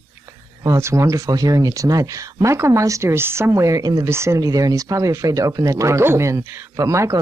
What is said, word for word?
Well, it's wonderful hearing it tonight. Michael Meister is somewhere in the vicinity there, and he's probably afraid to open that door Michael. and come in. But Michael